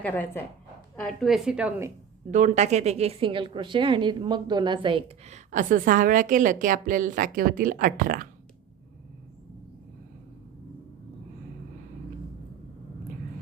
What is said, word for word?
करायचा आहे. To AC टॉंगने दोन टाक्यात एक एक सिंगल क्रोशे आणि मग दोनाचा एक असं सहा वेळा केलं की आपल्याला टाके होतील अठरा.